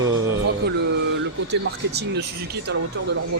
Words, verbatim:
Je crois que le, le côté marketing de Suzuki est à la hauteur de leur voiture.